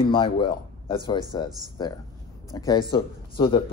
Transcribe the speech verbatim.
my will. That's what he says there. Okay, so so the